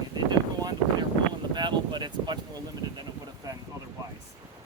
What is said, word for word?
They do go on to play a role in the battle, but it's much more limited than it would have been otherwise.